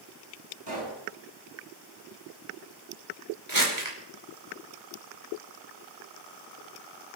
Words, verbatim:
(no speech)